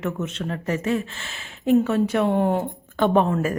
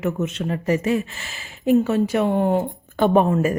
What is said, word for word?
కూర్చున్నట్టయితే ఇంకొంచెం బాగుండేది.